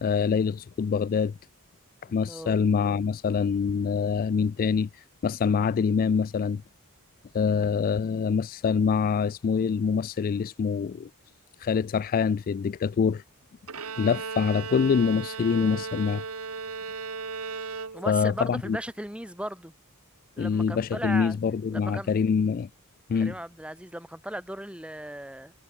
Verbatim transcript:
آه، ليلة سقوط بغداد. اه. مثل مع مثلا آه، مين تاني؟ مثل مع عادل إمام مثلا. آه، مثل مع اسمه ايه الممثل اللي اسمه خالد سرحان في الديكتاتور. لف على كل الممثلين ومثل معه. ممثل برضه فطبعا في الباشا تلميذ برضه، لما كان الباشا طالع، تلميذ برضو لما مع كان كريم. كريم مم. عبد العزيز لما كان طالع دور ال